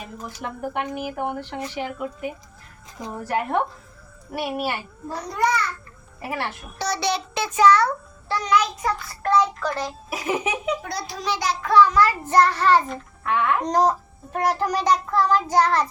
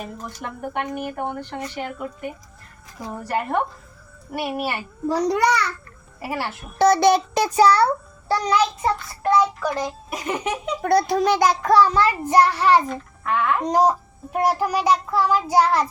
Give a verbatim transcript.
আমি বসলাম দোকান নিয়ে তোমাদের সঙ্গে শেয়ার করতে। তো যাই হোক, নে নিয়ে আয় বন্ধুরা, এখানে আসো। তো দেখতে চাও তো লাইক সাবস্ক্রাইব করে। প্রথমে দেখো আমার জাহাজ, আর প্রথমে দেখো আমার জাহাজ।